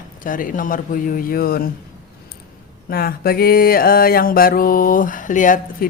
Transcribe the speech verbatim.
Cari nomor Bu Yuyun. Nah, bagi uh, yang baru lihat video